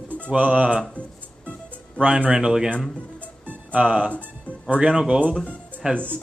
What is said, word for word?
Well, uh, Ryan Randall again. Uh, Organo Gold has